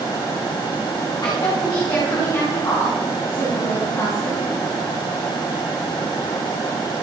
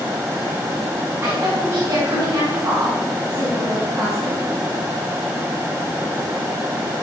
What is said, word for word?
Activities generally have costs, so it will cost you.